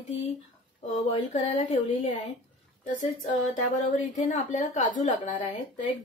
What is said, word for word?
ती बॉईल करायला ठेवलेली आहे। तसेच त्याबरोबर इथे ना आपल्याला काजू लागणार आहेत, तर एक